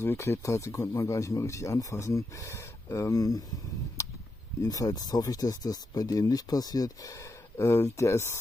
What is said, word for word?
so geklebt hat, die konnte man gar nicht mehr richtig anfassen. Ähm, jedenfalls hoffe ich, dass das bei dem nicht passiert. Äh, der ist